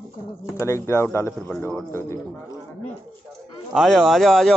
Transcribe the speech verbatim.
चल एक गिरावट डाले फिर बल्ले और आ जाओ आ जाओ आ जाओ।